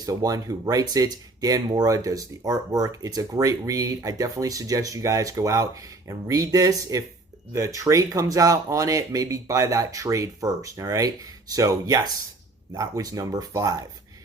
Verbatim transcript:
the one who writes it. Dan Mora does the artwork. It's a great read. I definitely suggest you guys go out and read this. If the trade comes out on it, maybe buy that trade first, all right? So yes, that was number five.